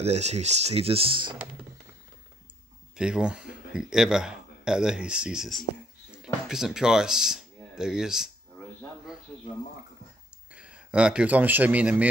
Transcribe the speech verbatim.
this, he's, he just, people, whoever out there who sees this, present price, there he is. Alright people, time to show me in the mirror.